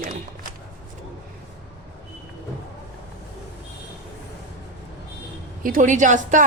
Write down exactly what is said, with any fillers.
Yan. ही थोडी जास्त